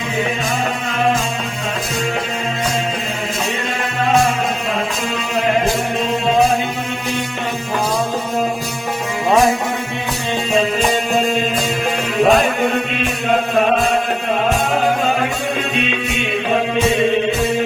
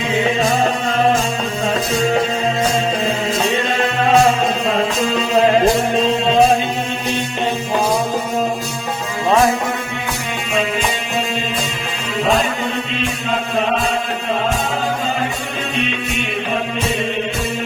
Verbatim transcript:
ਵਾਹਿਗੁਰੂ ਜੀ ਕਾ ਖਾਲਸਾ ਵਾਹਿਗੁਰੂ ਜੀ ਕੀ ਫਤਿਹ।